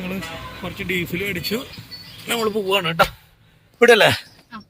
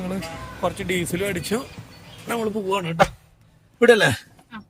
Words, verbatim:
ഞങ്ങൾ കുറച്ച് ഡീസൽ അടിച്ചു നമ്മൾ പോവാണ് കേട്ടോ. ഇവിടെ അല്ലേ